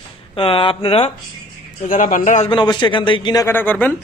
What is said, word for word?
আপনারা যারা ভান্ডার আসবেন অবশ্যই এখান থেকে কেনাকাটা করবেন।